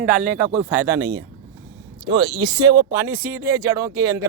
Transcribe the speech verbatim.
डालने का कोई फ़ायदा नहीं है। तो इससे वो पानी सीधे जड़ों के अंदर